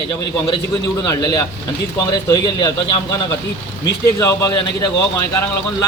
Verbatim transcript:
हेच्या पयलीं काँग्रेसीकूय निवडून हाडलेल्या आनी तीच काँग्रेस थंय गेल्ली आसा तशें आमकां नाका ती मिस्टेक जावपाक जायना कित्याक हो गोंयकारांक लागून